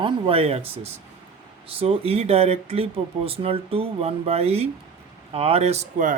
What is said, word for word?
on y-axis. So E directly proportional to one by R square.